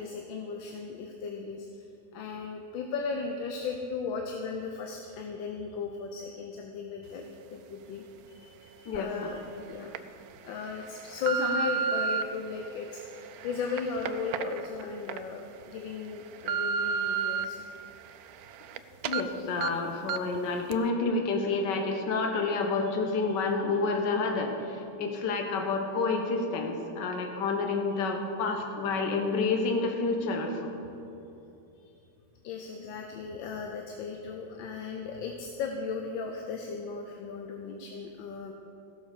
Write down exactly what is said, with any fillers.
the second version if they release, and people are interested to watch even the first and then go for second, something like that. It would be. Yeah. Uh, yeah. Uh, so somehow uh, it would like it's preserving our world also and uh, giving uh, yes. Uh, so in ultimately we can say that it's not only about choosing one over the other. It's like about coexistence, uh, like honoring the past while embracing the future also. Yes, exactly. Uh, that's very true, and it's the beauty of the cinema. If you want to mention, uh,